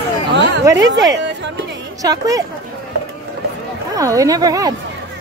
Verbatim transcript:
What is it? Chocolate? Oh, we never had.